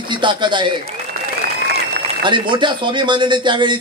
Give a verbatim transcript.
ताकद आहे आणि मोठ्या स्वाभिमानाने त्यावेळी